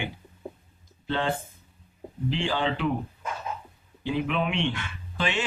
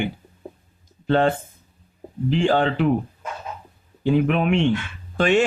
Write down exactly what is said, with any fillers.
Plus B are to यानी bromine. तो ये